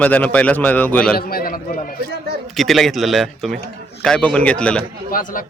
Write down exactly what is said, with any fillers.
मैदान पहिल्याच मैदानात गोल आला. मैदानात गोल आला. कितीला घेतलेलं आहे तुम्ही? काय बघून घेतलेलं? पाच लाख